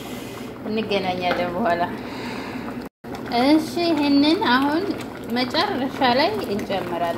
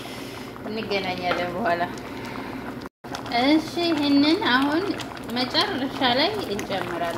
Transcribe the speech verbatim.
እንገናኛለን በኋላ እሺ ይሄንን አሁን መጨረሻ ላይ እንጨምራለን